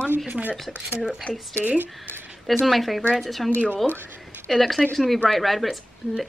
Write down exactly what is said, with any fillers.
because my lips look so pasty. This is one of my favorites. It's from Dior. It looks like it's gonna be bright red, but it's literally